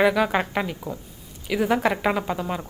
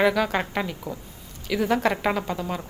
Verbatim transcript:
அழகாக கரெக்டாக நிற்கும். இதுதான் கரெக்டான பதமாக இருக்கும்.